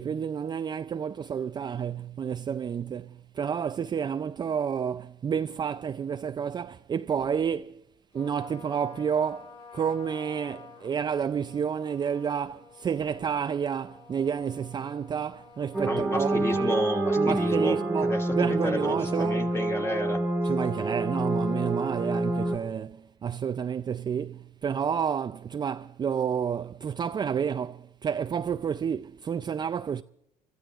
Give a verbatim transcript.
quindi non è neanche molto salutare, onestamente. Però sì sì, era molto ben fatta anche questa cosa, e poi noti proprio come era la visione della segretaria negli anni sessanta rispetto al maschilismo, maschilismo adesso diventerebbe assolutamente in galera. Ci mancherebbe, no, ma meno male anche, cioè, assolutamente sì, però insomma lo, purtroppo era vero, cioè è proprio così, funzionava così.